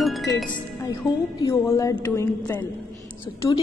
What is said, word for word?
Hello kids, I hope you all are doing well. So today